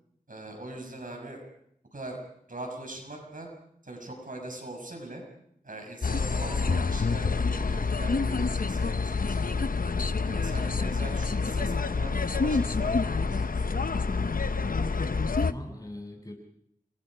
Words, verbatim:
Ee, o yüzden abi bu kadar rahat ulaşılmak da tabii çok faydası olsa bile yani insanın zaman zaman işine zaman, e,